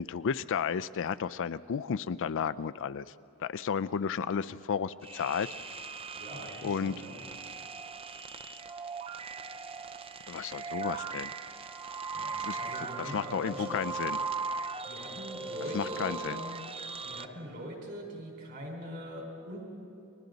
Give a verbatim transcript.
ein Tourist da ist, der hat doch seine Buchungsunterlagen und alles. Da ist doch im Grunde schon alles im Voraus bezahlt. Und was soll sowas denn? Das, ist, das macht doch irgendwo keinen Sinn. Das macht keinen Sinn.